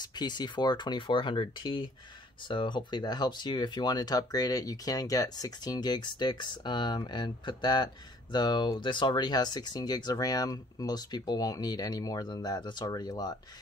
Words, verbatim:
P C four twenty-four hundred T. So hopefully that helps you. If you wanted to upgrade it, you can get sixteen gig sticks um, and put that. Though this already has sixteen gigs of RAM, most people won't need any more than that. That's already a lot.